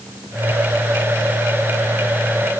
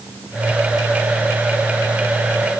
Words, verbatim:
(no speech)